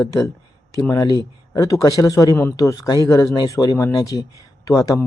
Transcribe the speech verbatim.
बद्दल ती म्हणाली, अरे तू कशाला सॉरी म्हणतोस, काही गरज नाही सॉरी म्हणण्याची, तू आता